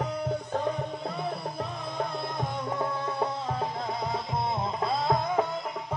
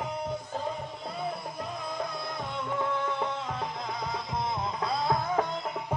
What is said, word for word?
(no speech)